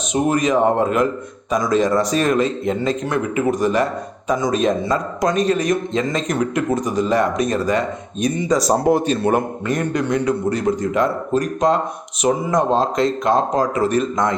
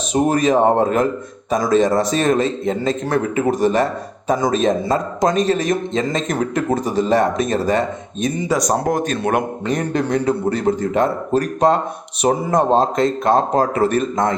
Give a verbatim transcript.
சூர்யா அவர்கள் தன்னுடைய ரசிகர்களை என்றைக்குமே விட்டு கொடுத்ததில்ல, தன்னுடைய நற்பணிகளையும் என்றைக்கும் விட்டு கொடுத்ததில்லை அப்படிங்கிறத இந்த சம்பவத்தின் மூலம் மீண்டும் மீண்டும் உறுதிப்படுத்திவிட்டார். குறிப்பாக சொன்ன வாக்கை காப்பாற்றுவதில் நான்